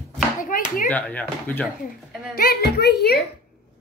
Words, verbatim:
Like right here? Yeah, yeah. Good job. And then Dad, like right here?